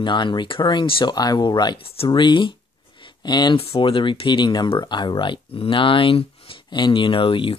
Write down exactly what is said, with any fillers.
non-recurring, so I will write three. And for the repeating number, I write nine. And you know, you